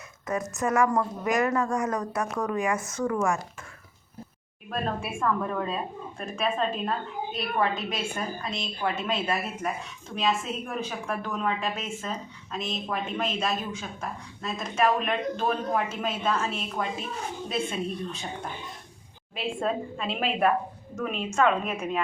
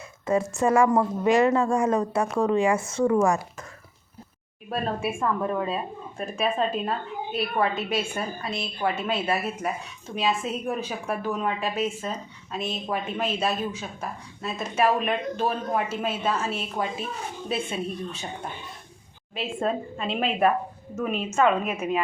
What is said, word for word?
तर चला मग वेळ न घालवता करूया सुरुवात. बनवते सांबर वड्या. तर त्यासाठी ना एक वाटी बेसन आणि एक वाटी मैदा घेतला आहे. तुम्ही असंही करू शकता, दोन वाट्या बेसन आणि एक वाटी मैदा घेऊ शकता, नाहीतर त्या उलट दोन वाटी मैदा आणि एक वाटी बेसनही घेऊ शकता. बेसन आणि मैदा दोन्ही चाळून घेते मी.